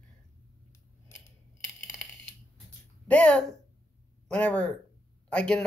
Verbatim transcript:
Then, whenever I get it